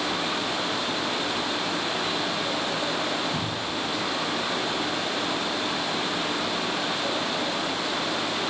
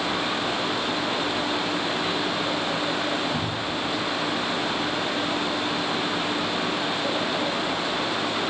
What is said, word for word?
(no speech)